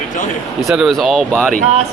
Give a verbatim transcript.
You said it was all body.